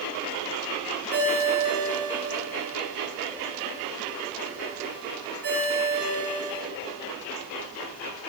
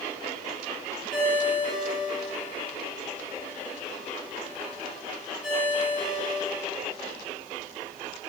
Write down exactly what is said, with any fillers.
(no speech)